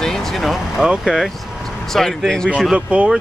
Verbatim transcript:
Things, you know. Okay. Anything we should look forward